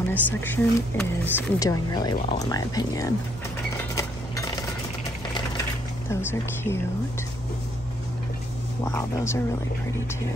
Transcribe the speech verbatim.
This section is doing really well in my opinion. Those are cute. Wow, those are really pretty too.